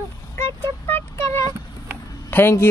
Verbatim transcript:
Cepat kera. Thank you.